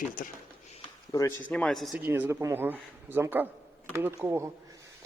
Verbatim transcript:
фільтр. До речі, знімається сидіння за допомогою замка додаткового.